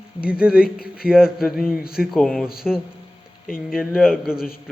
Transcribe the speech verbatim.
giderek fiyatların yüksek olması engelli arkadaşlar.